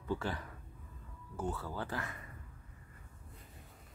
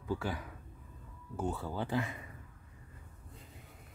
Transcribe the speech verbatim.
пока глуховато.